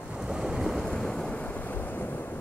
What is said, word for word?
(no speech)